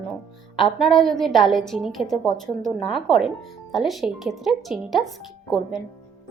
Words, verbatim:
আপনারা যদি ডালে চিনি খেতে পছন্দ না করেন তাহলে সেই ক্ষেত্রে চিনিটা স্কিপ করবেন।